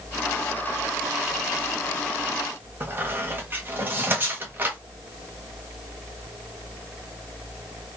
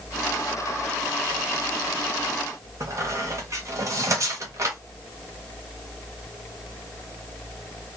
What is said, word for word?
(no speech)